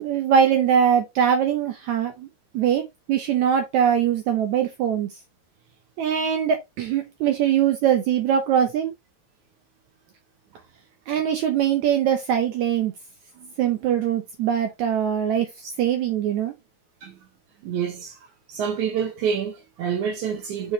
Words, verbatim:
while in the traveling ha- way we should not uh, use the mobile phones, and we should use the zebra crossing, and we should maintain the side lanes, simple routes but uh, life saving you know Yes, some people think helmets and seatbelts